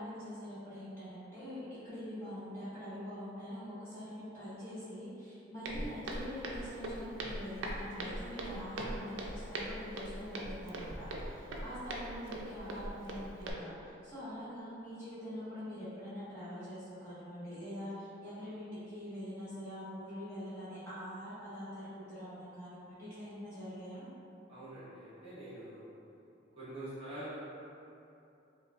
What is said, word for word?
Plan చేసేటప్పుడు ఏంటనంటే, ఇక్కడ ఇవి బావుంటాయి, అక్కడ అవి బావుంటాయని ఒక్కొక్కసారి మేము ట్రై చేసి, మళ్ళీ నచ్చినవి తీసుకొచ్చినప్పుడు లేదా మాకు నచ్చినవి రాలేదు అంటే ఖచ్చితంగా వదిలేయడం ఉంటుందనమాట. ఆ స్థలాన్ని తిరిగి ఆరాటంగా ఉండేది. సో, అలాగా మీ జీవితంలో కూడా మీరెప్పుడైనా ట్రావెల్ చేస్తూ కానివ్వండి, లేదా ఎవరి ఇంటికి వెళ్ళినా సరే, ఆ ఊరికి వెళ్ళగానే ఆ ఆహార పదార్థాలు గుర్తు రావడం కానివ్వండి, ఇట్లా ఏమన్నా జరిగాయా? అవునండి. అంటే నేను కొన్ని కొన్ని సార్లు